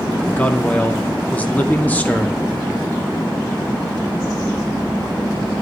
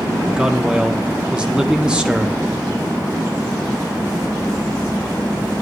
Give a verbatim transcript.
The gunwale was living astern.